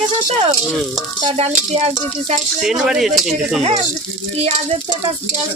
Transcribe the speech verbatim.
তো ডালি পেঁয়াজ দিতে চাইছিলাম, পেঁয়াজের তো